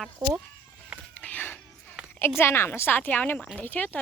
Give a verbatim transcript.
एकजना हाम्रो साथी आउने भन्दै थियो तर